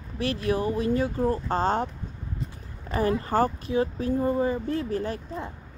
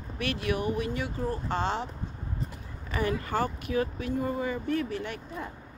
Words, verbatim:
video when you grow up and how cute when you were a baby like that.